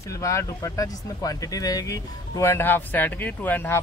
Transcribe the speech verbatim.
सलवार दुपट्टा जिसमें क्वांटिटी रहेगी to and half set की, टू एंड हाफ